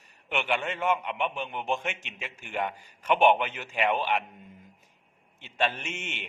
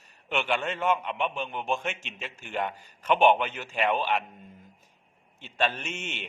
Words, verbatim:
เออก็เลยลองเอามาเบิ่งบ่เคยกินจักเทื่อเขาบอกว่าอยู่แถวอันอิตาลี